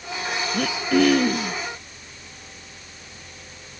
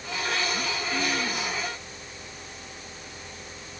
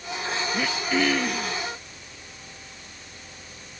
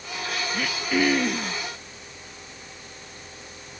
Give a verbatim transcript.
(no speech)